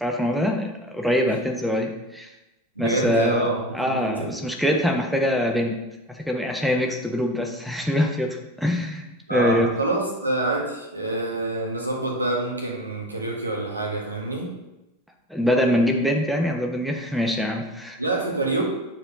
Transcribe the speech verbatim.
عارف الموضوع ده؟ قريبة هتنزل قريب. بس بجد اه. اه بس مشكلتها محتاجة بنت، محتاجة عشان هي ميكست جروب بس عشان يعرف يدخل. اه يدخل. خلاص ده عادي، آه نظبط بقى ممكن كاريوكي ولا حاجة فاهمني. بدل ما نجيب بنت يعني هنظبط نجيب ماشي يا عم. لا في كاريوكي